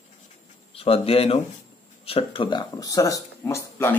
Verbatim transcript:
स्वाध्यायનું છઠ્ઠું દાખલો સરસ મસ્ત પ્લાનિંગ